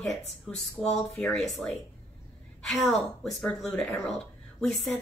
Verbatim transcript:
Hitz, who squalled furiously. Hell, whispered Lou to Emerald. We said